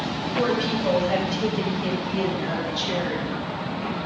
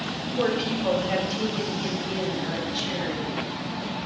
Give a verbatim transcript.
Poor people had taken him in out of charity.